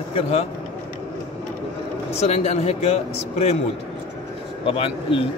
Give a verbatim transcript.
اذكرها بصير عندي انا هيك سبراي مولد. طبعا